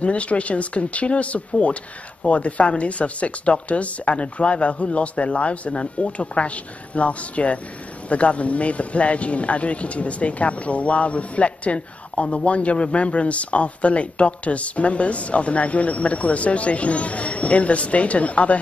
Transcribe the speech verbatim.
Administration's continuous support for the families of six doctors and a driver who lost their lives in an auto crash last year. The government made the pledge in Ado-Ekiti, the state capital, while reflecting on the one-year remembrance of the late doctors. Members of the Nigerian Medical Association in the state and other